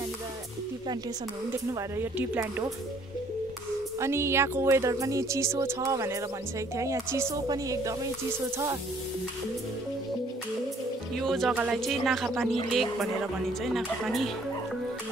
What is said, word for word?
यहाँनिर टी प्लान्टेसनहरु पनि देख्नु भयो, यो टी प्लान्ट हो। अनि यहाँको वेदर पनि चिसो छ भनेर भनिसकेको थिएँ। यहाँ चिसो पनि एकदमै चिसो छ। यो जग्गालाई चाहिँ नाखापानी लेक भनेर भनिन्छ है, नाखापानी।